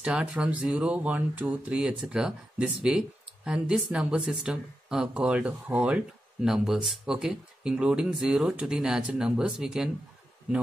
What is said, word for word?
start from zero, one, two, three, et cetera this way, and this number system uh, called whole numbers. Okay, including zero to the natural numbers, we can